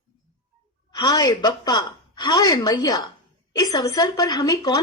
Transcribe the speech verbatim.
हाय बप्पा, हाय मैया। इस अवसर पर हमें कौन